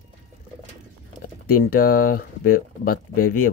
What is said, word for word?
তিনটা বাত বেবি